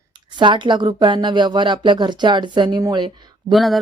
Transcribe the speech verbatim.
साठ लाख रुपयांना व्यवहार आपल्या घरच्या अडचणीमुळे दोन हजार